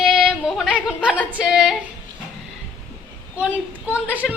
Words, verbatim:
মোহনা এখন বানাচ্ছে কোন কোন দেশের